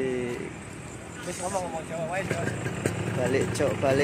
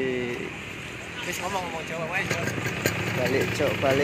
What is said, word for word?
Wis ngomong mau Jawa wae. Balik cok, balik.